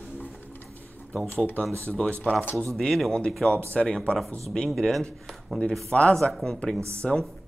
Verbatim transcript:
Então, soltando esses dois parafusos dele, onde que, ó, observem, é um parafuso bem grande, onde ele faz a compreensão